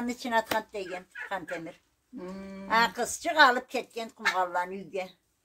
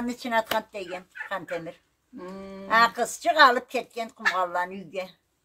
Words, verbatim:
İçine atkan degen, Kantemir. Hmm. Ha, kızcık alıp ketken kumgallan üyge.